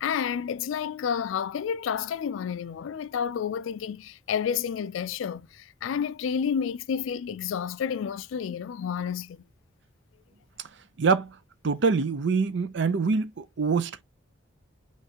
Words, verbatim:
And it's like, uh, how can you trust anyone anymore without overthinking every single gesture? And it really makes me feel exhausted emotionally, you know, honestly. Yep, totally. We and we host